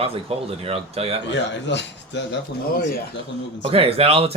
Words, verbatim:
Awfully cold in here, I'll tell you that much. Yeah, it's definitely moving. Oh, yeah. Definitely moving. Okay, is that all the time?